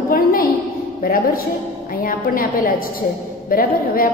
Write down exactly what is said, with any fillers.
પણ નહીં, બરાબર છે. અહીંયા આપણને આપેલા જ છે, બરાબર. હવે